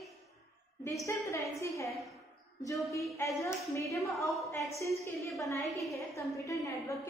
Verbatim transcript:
digital currency है जो कि as a medium of exchange के लिए बनाई गई है कंप्यूटर नेटवर्क